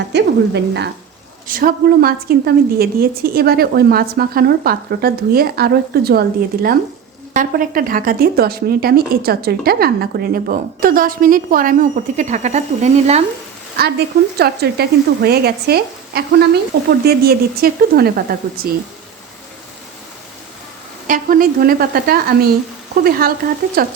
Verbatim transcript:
বানাতে ভুলবেন না। সবগুলো মাছ কিন্তু আমি দিয়ে দিয়েছি। এবারে ওই মাছ মাখানোর পাত্রটা ধুয়ে আরও একটু জল দিয়ে দিলাম। তারপর একটা ঢাকা দিয়ে দশ মিনিট আমি এই চচ্চড়িটা রান্না করে নেব। তো দশ মিনিট পর আমি ওপর থেকে ঢাকাটা তুলে নিলাম। আর দেখুন চচ্চড়িটা কিন্তু হয়ে গেছে। এখন আমি ওপর দিয়ে দিয়ে দিচ্ছি একটু ধনেপাতা কুচি। এখন এই ধনেপাতাটা আমি খুবই হালকা হাতে চচ্চড়ি